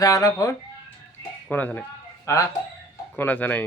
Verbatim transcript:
आला फोन कोणाचा नाही हा कोणाचा नाही